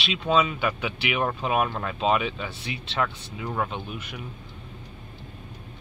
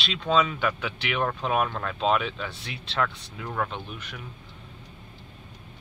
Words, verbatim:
cheap one that the dealer put on when I bought it, a Z-Tex New Revolution.